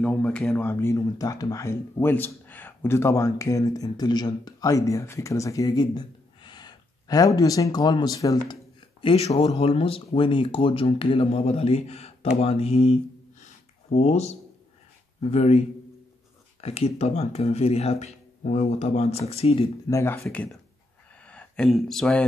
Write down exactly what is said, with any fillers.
اللي هم كانوا عاملينه من تحت محل ويلسون، ودي طبعا كانت intelligent idea، فكرة ذكية جدا. How do you think هولمز felt؟ ايه شعور هولمز when he caught جون كيلي لما قبض عليه؟ طبعا he was very، اكيد طبعا كان very happy، وهو طبعا succeeded، نجح في كده. السؤال